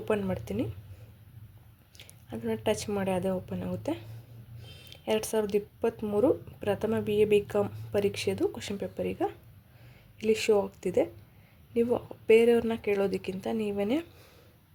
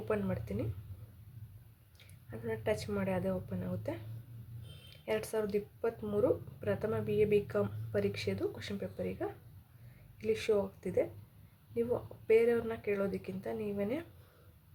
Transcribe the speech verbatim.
Open ಮಾಡ್ತೀನಿ. ಅದನ್ನು touch ಮಾಡಿ ಅದೇ ಓಪನ್ ಆಗುತ್ತೆ. ಎರಡು ಸಾವಿರದ ಇಪ್ಪತ್ತ್ಮೂರು ಪ್ರಥಮ B A B com ಪರೀಕ್ಷೆದು question paper ಈಗ ಇಲ್ಲಿ ಶೋ ಆಗ್ತಿದೆ. ನೀವು ಬೇರೆಯವ್ರನ್ನ ಕೇಳೋದಕ್ಕಿಂತ ನೀವೇ